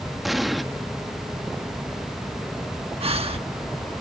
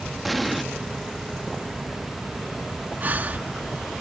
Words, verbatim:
(no speech)